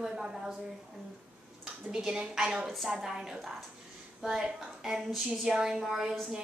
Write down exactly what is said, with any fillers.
by Bowser in the beginning. I know it's sad that I know that, but and she's yelling Mario's name.